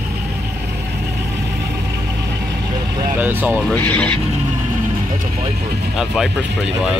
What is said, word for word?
Bet it's all original. That's a Viper. That Viper's pretty loud.